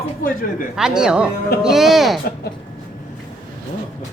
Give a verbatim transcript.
뽀뽀해줘야 돼. 아니요. 예.